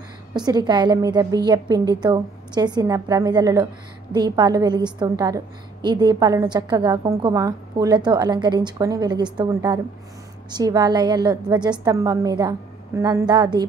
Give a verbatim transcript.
ఉసిరికాయల మీద బియ్యం పిండితో చేసిన ప్రమిదలలో దీపాలు వెలిగిస్తుంటారు. ఈ దీపాలను చక్కగా కుంకుమ పూలతో అలంకరించుకొని వెలిగిస్తూ ఉంటారు. శివాలయాల్లో ధ్వజస్తంభం మీద నందా దీప